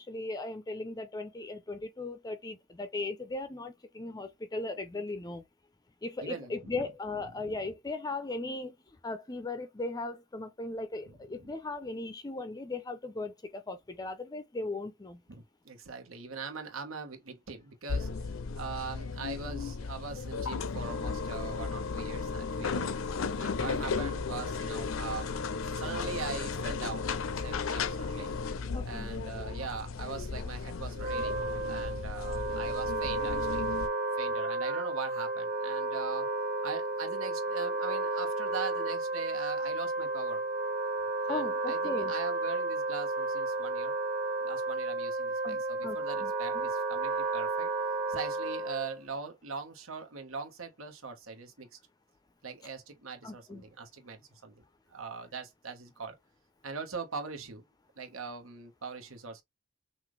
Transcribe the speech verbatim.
Actually, I am telling that twenty uh, twenty to thirty that age they are not checking hospital regularly, no. If if, if they Even uh, uh, yeah, if they have any uh, fever, if they have stomach pain, like uh, if they have any issue only, they have to go and check a hospital, otherwise they won't know. exactly, even i'm an i'm a vi- victim because um i was i was in gym for almost uh, one or two years, and two years ago what happened was, you know um suddenly I fell down in the gyms. Okay, Okay, and uh, yeah. yeah, I was like, my head was raining, and uh, I was faint, actually fainter, and I don't know what happened. And uh, I at the next uh, I mean, after that, the next day, uh, I lost my power. And Oh, I think okay. I am wearing this glass from since one year. Last one year I'm using this spec. So before that, it's pa- it's completely perfect. It's actually uh, long long short, I mean, long side plus short side is mixed, like astigmatis or Okay. something, astigmatis or something. Uh, that's that is called. And also power issue, like um power issues also